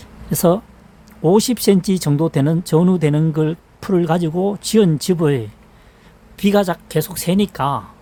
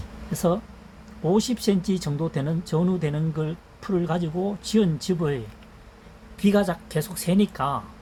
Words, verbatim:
그래서 오십 센티미터 정도 되는 전후되는 걸 풀을 가지고 지은 집을 비가 계속 새니까